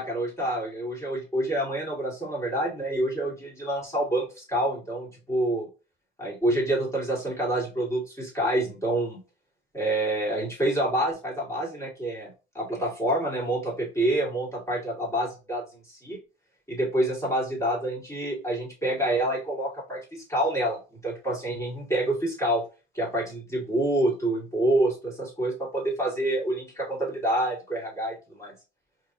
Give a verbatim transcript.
Cara, hoje tá, hoje, hoje, hoje é amanhã a inauguração, na verdade, né? E hoje é o dia de lançar o banco fiscal. Então, tipo, hoje é dia da atualização de cadastro de produtos fiscais. Então, é, a gente fez a base, faz a base, né? Que é a plataforma, né? Monta o app, monta a parte, a base de dados em si. E depois dessa base de dados, a gente, a gente pega ela e coloca a parte fiscal nela. Então, tipo assim, a gente integra o fiscal, que é a parte de tributo, imposto, essas coisas, para poder fazer o link com a contabilidade, com o R H e tudo mais.